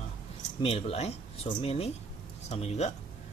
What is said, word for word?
male pula eh. So male ni sama juga